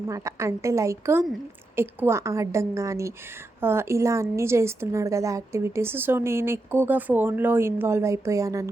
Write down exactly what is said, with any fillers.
అన్నమాట. అంటే లైక్ ఎక్కువ ఆడడం కానీ ఇలా అన్నీ చేస్తున్నాడు కదా యాక్టివిటీస్. సో నేను ఎక్కువగా ఫోన్లో ఇన్వాల్వ్ అయిపోయాను